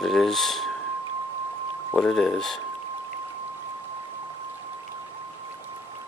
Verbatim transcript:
It is what it is.